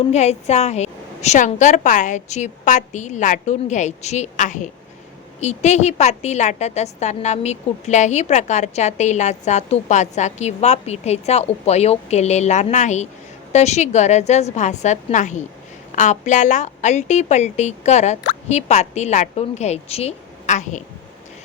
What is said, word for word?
घ्यायचा आहे. शंकरपाळ्याची पाती लाटून घ्यायची आहे. इथे ही पाती लाटत असताना मी कुठल्याही प्रकारच्या तेलाचा, तुपाचा किंवा पिठेचा उपयोग केलेला नाही. तशी गरजच भासत नाही. आपल्याला अलटी पलटी करत ही पाती लाटून घ्यायची आहे.